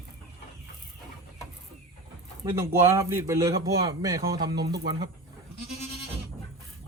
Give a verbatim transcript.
ไม่ต้องกลัวครับรีบไปเลยครับเพราะว่าแม่เขาทำนมทุกวันครับ